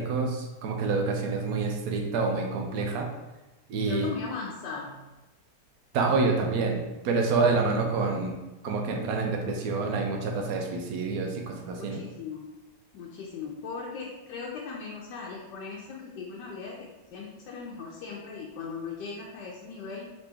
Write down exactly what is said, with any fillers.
como que la educación es muy estricta o muy compleja Yo no y, me avanzada. ta- obvio también, pero eso va de la mano con como que entran en depresión, hay mucha tasa de suicidios y cosas así. Muchísimo, muchísimo, porque creo que también, o sea, les ponen ese objetivo en la vida de que tú tienes que ser el mejor siempre y cuando no llegas a ese nivel,